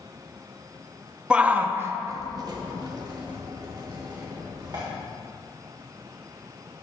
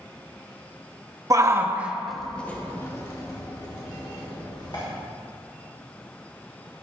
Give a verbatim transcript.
Fuck!